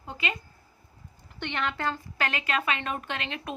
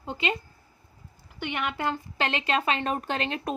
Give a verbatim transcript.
okay, तो यहाँ पे हम पहले क्या फाइंड आउट करेंगे,